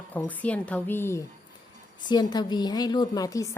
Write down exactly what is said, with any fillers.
ของเซียนทวีเซียนทวีให้รูดมาที่